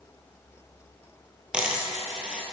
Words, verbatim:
(no speech)